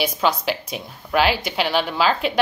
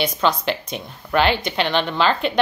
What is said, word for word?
is prospecting, right? Depending on the market